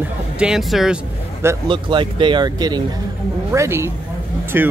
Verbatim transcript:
dancers that look like they are getting ready to